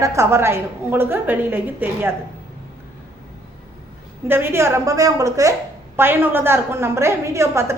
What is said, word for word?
Cover ஆயிடும், உங்களுக்கு வெளியிலேயும் தெரியாது. இந்த வீடியோ ரொம்பவே உங்களுக்கு பயனுள்ளதாக இருக்கும்னு நம்புகிறேன். வீடியோ பார்த்து